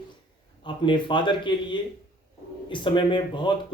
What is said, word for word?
अपने फादर के लिए इस समय में बहुत